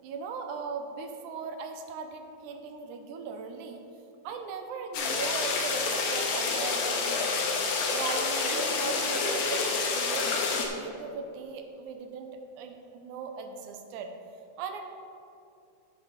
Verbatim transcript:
You know, uh, before I started painting regularly, I never enjoyed creativity we didn't uh, know existed. And